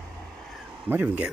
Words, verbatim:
Might even get